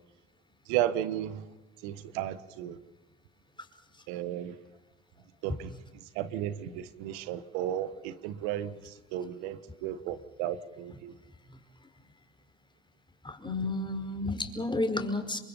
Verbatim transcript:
Do you have anything to add to um, the topic? Is happiness a destination or a temporary visitor we learn to welcome without bringing? Mm, not really, not